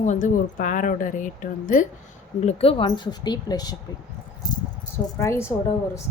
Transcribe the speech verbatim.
வந்து ஒரு பேரோட ரேட் வந்து உங்களுக்கு one fifty plus shipping. So ப்ரைஸோட ஒரு